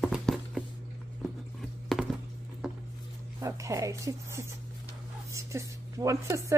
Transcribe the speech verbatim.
Okay, she just, she just wants to sit.